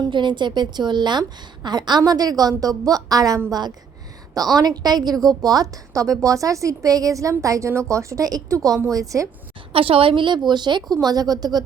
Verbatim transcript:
ট্রেনে চেপে চললাম আর আমাদের গন্তব্য আরামবাগ। তো অনেকটাই দীর্ঘ পথ, তবে বসার সিট পেয়ে গেছিলাম, তাই জন্য কষ্টটা একটু কম হয়েছে। আর সবাই মিলে বসে খুব মজা করতে করতে